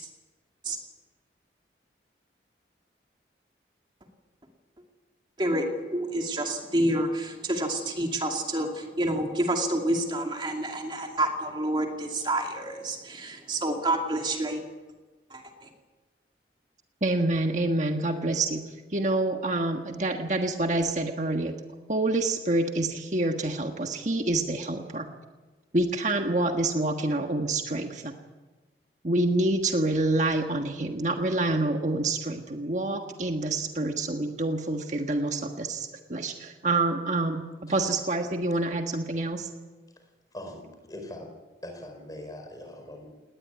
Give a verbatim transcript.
Spirit is just there to just teach us, to, you know, give us the wisdom and, and, and that the Lord desires. So God bless you. Amen. Amen. God bless you. You know, um, that, that is what I said earlier. Holy Spirit is here to help us. He is the helper. We can't walk this walk in our own strength. We need to rely on him, not rely on our own strength. Walk in the Spirit so we don't fulfill the lust of the flesh. Um, um, Apostle Squires, did you want to add something else? Um, if I if I may, I um,